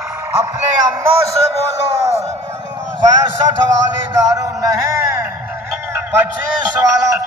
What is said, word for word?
अपने अम्मा से बोलो पैंसठ वाली दारू नहीं, पच्चीस वाला